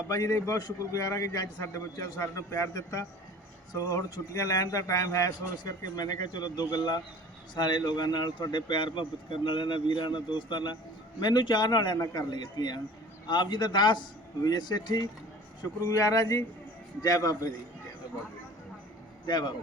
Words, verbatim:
ਬਾਬਾ ਜੀ ਦੇ ਬਹੁਤ ਸ਼ੁਕਰਗੁਜ਼ਾਰ ਹਾਂ ਕਿ ਅੱਜ ਸਾਡੇ ਬੱਚਿਆਂ ਨੂੰ ਸਾਰਿਆਂ ਨੂੰ ਪਿਆਰ ਦਿੱਤਾ। ਸੋ ਹੁਣ ਛੁੱਟੀਆਂ ਲੈਣ ਦਾ ਟਾਈਮ ਹੈ, ਸੋ ਇਸ ਕਰਕੇ ਮੈंने ਕਿਹਾ ਚਲੋ ਦੋ ਗੱਲਾਂ ਸਾਰੇ ਲੋਕਾਂ ਨਾਲ, ਤੁਹਾਡੇ ਪਿਆਰ ਮੁਹੱਬਤ ਕਰਨ ਵਾਲਿਆਂ ਨਾਲ, ਵੀਰਾਂ ਨਾਲ, ਦੋਸਤਾਂ ਨਾਲ, ਮੈਨੂੰ ਚਾਹਣ ਵਾਲਿਆਂ ਨਾਲ ਕਰ ਲਈਆਂ। ਆਪ ਜੀ ਦਾ ਦਾਸ ਵਿਜੇ ਸੇਠੀ ਸ਼ੁਕਰਗੁਜ਼ਾਰ ਹਾਂ ਜੀ। ਜੈ ਬਾਬੇ ਦੀ, ਜੈ ਬਾਬਾ, ਜੈ ਬਾਬਾ।